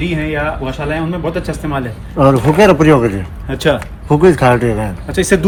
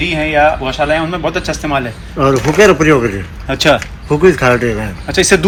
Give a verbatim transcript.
हैं या गौशाला है उनमें बहुत अच्छा इस्तेमाल है और हुक्के का प्रयोग करें। अच्छा हुक्के खाते हैं। अच्छा इससे